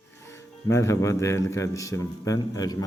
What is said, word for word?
Merhaba değerli kardeşlerim, ben Ercüment